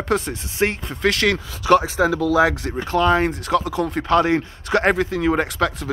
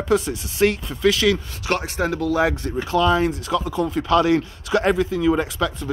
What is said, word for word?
purpose. It's a seat for fishing. It's got extendable legs. It reclines. It's got the comfy padding. It's got everything you would expect of a